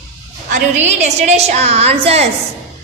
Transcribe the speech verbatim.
Are you read yesterday's answers?